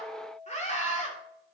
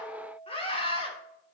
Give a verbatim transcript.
(no speech)